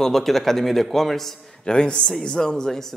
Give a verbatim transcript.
Falou aqui da Academia do E-Commerce, já vem seis anos aí ensinando